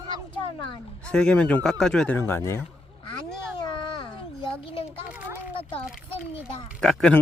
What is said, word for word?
삼천 원. 세 개면 좀 깎아줘야 되는 거 아니에요? 아니에요. 여기는 깎는 것도 없습니다. 깎는